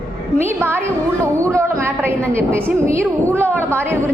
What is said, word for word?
మీ భార్య ఊళ్ళో ఊళ్ళో వాళ్ళ మ్యాటర్ అయిందని చెప్పేసి మీరు ఊళ్ళో వాళ్ళ భార్య గురించి